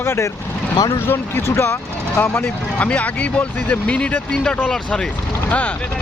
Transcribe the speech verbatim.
ঘাটের মানুষজন কিছুটা মানে আমি আগেই বলছি যে মিনিটে তিনটা ট্রলার ছাড়ে, হ্যাঁ